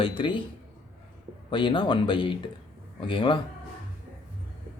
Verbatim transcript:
By three ஒய்னா one by eight ஓகேங்களா.